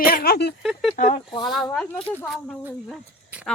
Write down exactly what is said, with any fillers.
এখন খাওয়া দাওয়া না তো জাল না বলবে